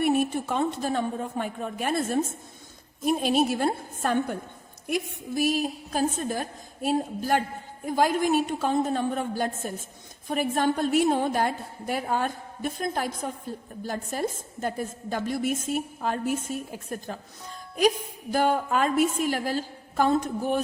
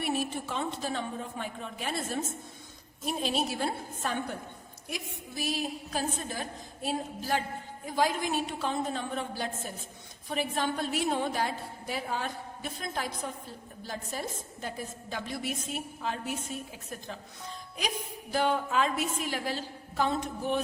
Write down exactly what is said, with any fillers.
we need to count the number of microorganisms in any given sample. If we consider in blood, why do we need to count the number of blood cells? For example, we know that there are different types of blood cells, that is W B C, R B C, et cetera. If the R B C level count goes